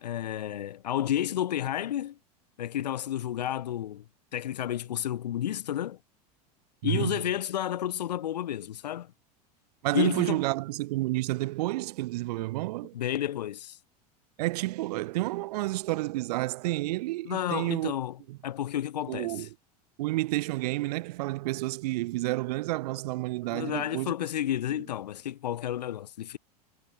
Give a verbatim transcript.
é, a audiência do Oppenheimer, é, que ele estava sendo julgado tecnicamente por ser um comunista, né? E os Uhum. eventos da, da produção da bomba mesmo, sabe? Mas E ele ele foi fica julgado por ser comunista depois que ele desenvolveu a bomba? bem depois. É tipo, tem uma- umas histórias bizarras. Tem ele e Não, tem o, então, é porque o que o, acontece? o Imitation Game, né? Que fala de pessoas que fizeram grandes avanços na Na humanidade verdade, depois. foram perseguidas, então, mas que, qual que era o negócio?